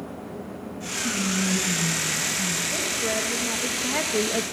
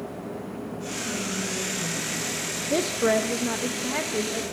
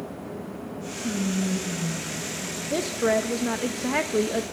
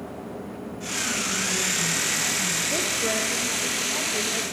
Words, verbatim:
This bread was not exactly a